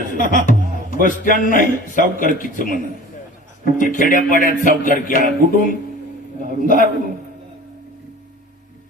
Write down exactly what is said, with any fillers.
Bus stand नाही सावकारकीचं म्हणा. ते खेड्यापाड्यात सावकारकी कुठून दारू